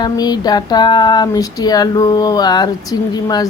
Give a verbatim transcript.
আমি ডাটা, মিষ্টি আলু আর চিংড়ি মাছ